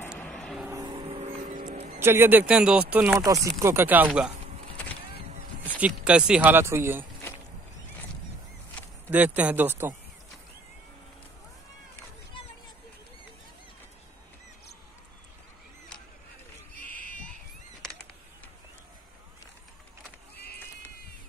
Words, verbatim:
चलिए देखते हैं दोस्तों नोट और सिक्कों का क्या हुआ, इसकी कैसी हालत हुई है, देखते हैं दोस्तों।